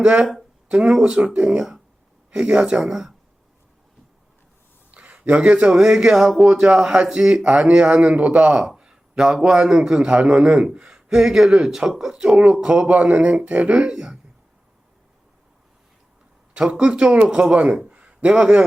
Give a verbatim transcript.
근데 듣는 곳으로 땡이야. 회개하지 않아. 여기서 회개하고자 하지 아니하는도다 라고 하는 그 단어는 회개를 적극적으로 거부하는 행태를 이야기해요. 적극적으로 거부하는. 내가 그냥